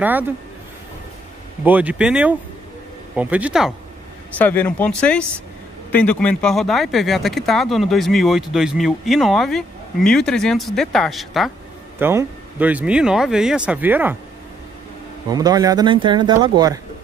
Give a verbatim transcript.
Boa de pneu, bom pro edital. Saveiro um ponto seis, tem documento para rodar, I P V A tá quitado, ano dois mil e oito, dois mil e nove, mil e trezentos de taxa, tá? Então, dois mil e nove aí, a Saveiro, ó. Vamos dar uma olhada na interna dela agora.